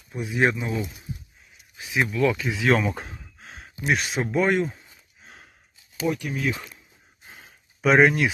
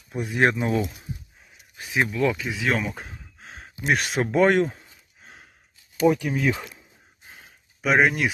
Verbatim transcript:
поз'єднував всі блоки зйомок між собою, потім їх переніс